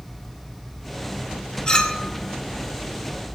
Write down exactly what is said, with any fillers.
(no speech)